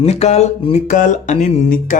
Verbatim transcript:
निकाल निकाल आणि निकाल